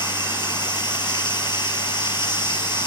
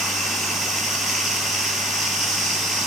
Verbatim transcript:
(no speech)